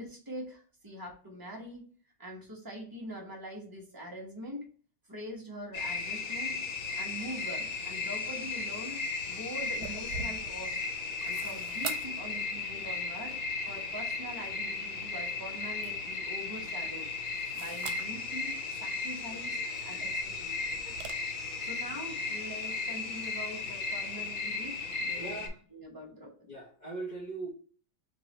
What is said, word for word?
mistake, she have to marry, and society normalized this arrangement, praised her adjustment, and moved her. And Draupadi alone bore the emotional cost. And from this on period onward, her personal identity was permanently overshadowed by duty, sacrifice, and expectation. So now let's continue about the Karna movie. They are Yeah, talking about Draupadi. yeah. I will tell you